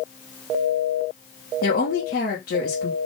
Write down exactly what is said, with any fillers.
Their only character is